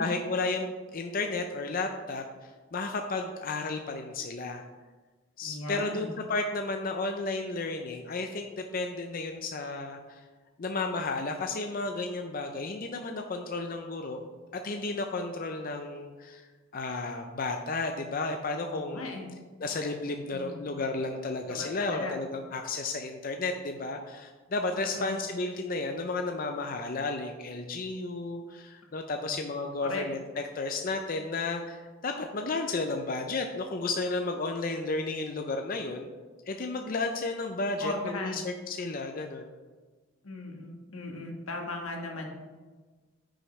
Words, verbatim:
Kahit wala yung internet or laptop, makakapag-aral pa rin sila. S pero dun sa 'Yan. part naman na online learning, I think depende na yun sa namamahala kasi yung mga ganyang bagay hindi naman na kontrol ng guro at hindi na kontrol ng, ah, bata, 'di ba? Eh, paano Oo kung nga, eh. nasa liblib na ru Mm. lugar lang talaga Lugar sila, wala talaga. talagang access sa internet, 'di ba? Dapat Totoo. responsibility na 'yan ng mga namamahala like L-G-U 'no, tapos yung mga government Korek. sectors natin na dapat maglaan sila ng budget 'no, kung gusto nilang mag-online learning yung lugar na yun, eh, di maglaan sila ng budget, Popormahan. mag-research sila, gano'n. Mhm, mm, tama nga naman.